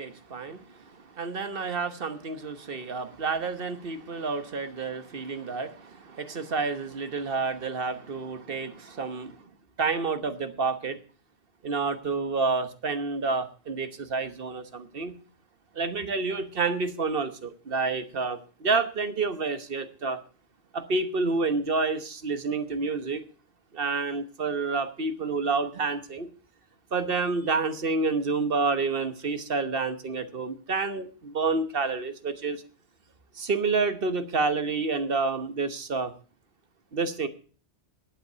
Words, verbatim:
explain. And then I have something to say. Uh, rather than people outside there feeling that exercise is little hard, they'll have to take some time out of their pocket in order to uh, spend uh, in the exercise zone or something. Let me tell you, it can be fun also. Like uh, there are plenty of ways. Yet uh, uh, people who enjoys listening to music, and for uh, people who love dancing, for them dancing and zumba or even freestyle dancing at home can burn calories, which is similar to the calorie and um, this uh, this thing.